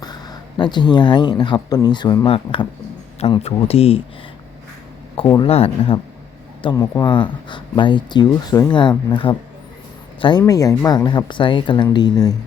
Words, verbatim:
น่าจะเฮียไฮนะครับต้นนี้สวยมากนะครับตั้งโชว์ที่โคราชนะครับต้องบอกว่าใบจิ๋วสวยงามนะครับไซส์ไม่ใหญ่มากนะครับไซส์กำลังดีเลย